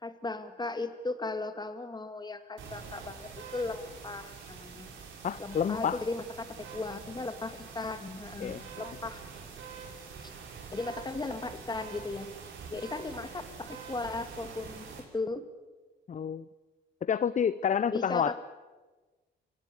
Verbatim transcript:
Khas Bangka itu kalau kamu mau yang khas Bangka banget itu lempah. Hah? Lempah, lempah? Itu jadi masakan pakai kuah, misalnya lempah ikan, okay. Lempah. Jadi masakan bisa lempah ikan gitu ya. Ya ikan dimasak pakai kuah apapun itu. Oh. Tapi aku sih kadang-kadang suka khawatir.